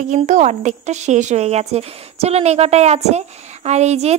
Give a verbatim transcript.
কিন্তু অর্ধেকটা শেষ হয়ে গেছে। চলুন এই কটাই আছে। আর এই যে